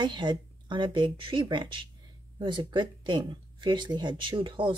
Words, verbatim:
head on a big tree branch. It was a good thing Fiercely had chewed holes